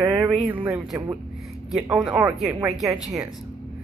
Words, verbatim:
very limited. Get on the arc, get when you get a chance.